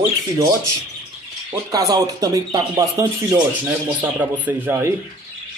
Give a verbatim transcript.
Oito filhotes. Outro casal aqui também que tá com bastante filhotes, né? Vou mostrar pra vocês já aí.